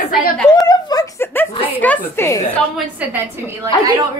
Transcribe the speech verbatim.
Like, who the fuck said that's disgusting? Someone said that to me. Like I, I don't